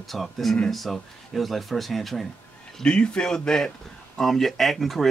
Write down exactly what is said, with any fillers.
talk, this mm-hmm. and that. So it was like first-hand training. Do you feel that um, your acting career